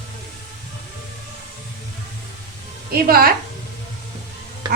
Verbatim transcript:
এবার